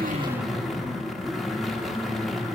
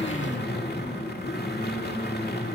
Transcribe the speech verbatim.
(no speech)